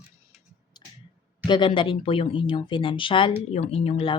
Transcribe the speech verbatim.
Gaganda rin po yung inyong financial, yung inyong love